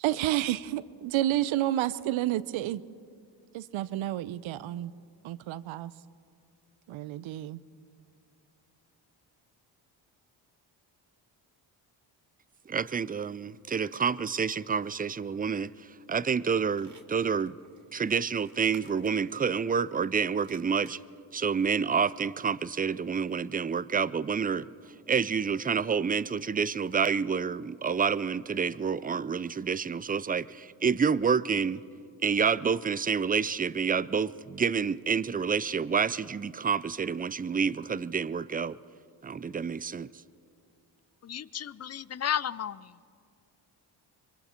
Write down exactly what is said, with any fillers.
Okay, delusional masculinity. Just never know what you get on, on Clubhouse. Really do. I think um, to the compensation conversation with women, I think those are those are traditional things where women couldn't work or didn't work as much. So men often compensated the women when it didn't work out. But women are, as usual, trying to hold men to a traditional value where a lot of women in today's world aren't really traditional. So it's like, if you're working and y'all both in the same relationship and y'all both giving into the relationship, why should you be compensated once you leave because it didn't work out? I don't think that makes sense. You two believe in alimony.